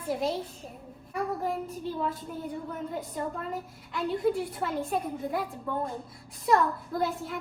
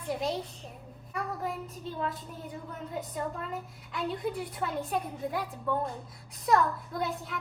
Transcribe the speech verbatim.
Observation. Now we're going to be washing the hands. We're going to put soap on it, and you can do twenty seconds, but that's boring. So we're going to see how